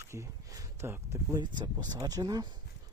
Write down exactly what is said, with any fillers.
Так, теплиця посаджена.